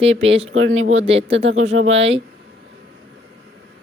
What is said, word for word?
Paste করে নিব। দেখতে থাকো সবাই।